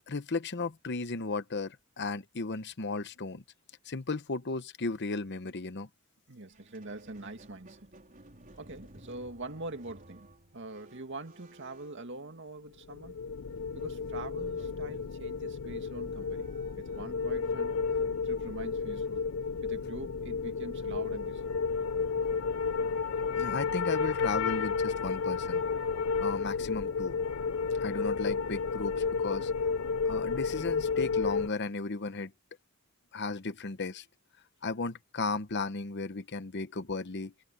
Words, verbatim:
reflection of trees in water, and even small stones. Simple photos give real memory, you know. Yes, actually, that's a nice mindset. Okay, so one more important thing. Uh, do you want to travel alone or with someone? Because travel style changes based on company. With one quiet friend, trip remains peaceful. With a group, it becomes loud and busy. I think I will travel with just one person, uh, maximum two. I do not like big groups because uh, decisions take longer and everyone had, has different taste. I want calm planning where we can wake up early